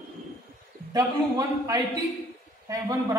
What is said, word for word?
W one I T है one